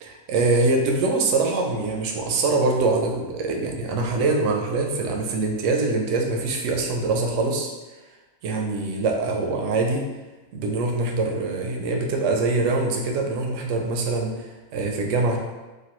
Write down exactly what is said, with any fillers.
آه، هي الدبلومة الصراحة هي مش مؤثرة برضو على ال- يعني أنا حاليا ما أنا حاليا في أنا في الامتياز الامتياز ما فيش فيه أصلا دراسة خالص. يعني لا هو عادي، بنروح نحضر، آه، يعني هي بتبقى زي راوندز كده، بنروح نحضر مثلا آه، في الجامعة